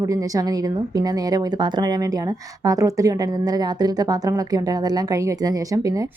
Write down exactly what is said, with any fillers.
കൂടി ശേഷം അങ്ങനെ ഇരുന്നു. പിന്നെ നേരെ പോയത് പാത്രം കഴിയാൻ വേണ്ടിയാണ്. പാത്രം ഒത്തിരി ഉണ്ടായിരുന്നു. ഇന്നലെ രാത്രിയിലത്തെ പാത്രങ്ങളൊക്കെ ഉണ്ടായിരുന്നു. അതെല്ലാം കഴുകി വെച്ചതിന് ശേഷം പിന്നെ